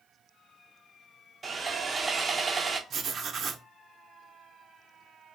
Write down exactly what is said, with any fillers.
(no speech)